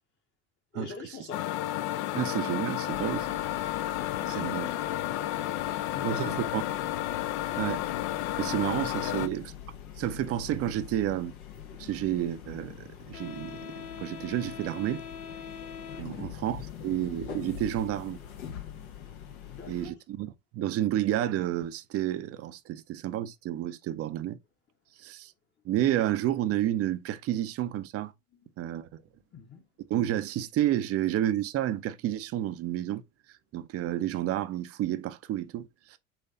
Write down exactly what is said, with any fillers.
Acho que sim. Ah, c'est génial, c'est drôle ça. C'est vrai. Ouais, ça me fait pen ouais. Et c'est marrant ça, c'est ça me fait penser quand j'étais, heu, parce que j'ai, heu, j'ai quand j'étais jeune, j'ai fait l'armée en France et et j'étais gendarme et j'étais dans une brigade, heu, c'était alors c'était c'était sympa, mais c'était au c'était au bord de la mer. Mais un jour, on a eu une perquisition comme ça, heu Mmh mh. et donc j'ai assisté, j'ai jamais vu ça, à une perquisition dans une maison. Donc heu, les gendarmes, ils fouillaient partout et tout